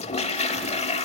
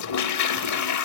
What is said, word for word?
(no speech)